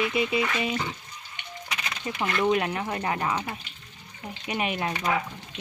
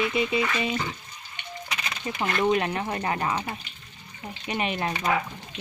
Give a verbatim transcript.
cái cái cái cái cái phần đuôi là nó hơi đỏ đỏ thôi. Đây, cái này là gột